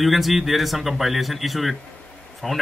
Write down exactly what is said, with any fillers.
You can see there is some compilation issue. It